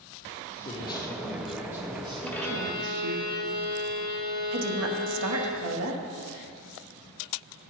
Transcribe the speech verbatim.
I did not start Coda.